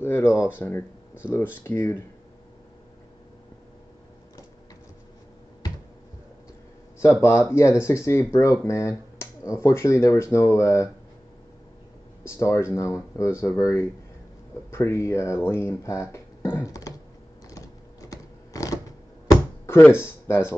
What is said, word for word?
A little off-centered. It's a little skewed. What's up, Bob? Yeah, the sixty-eight broke, man. Unfortunately, there was no uh, stars in that one. It was a very a pretty uh, lame pack. Chris, that's a